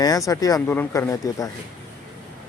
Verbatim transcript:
न्यायासाठी आंदोलन करण्यात येत आहे.